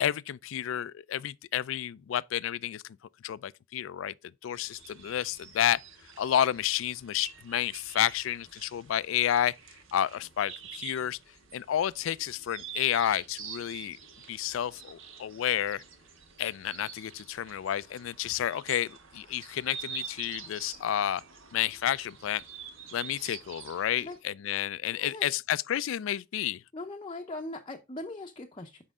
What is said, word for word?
every computer, every every weapon, everything is compo- controlled by computer, right? The door system, this, the that. A lot of machines, mach- manufacturing is controlled by A I, uh, or by computers, and all it takes is for an A I to really be self-aware and not, not to get too terminal wise, and then just start. Okay, you, you connected me to this uh manufacturing plant. Let me take over, right? But And then, and it, yeah, as as crazy as it may be, no, no, no. I, I'm not, I, let me ask you a question.